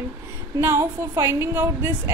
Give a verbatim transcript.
Now for finding out this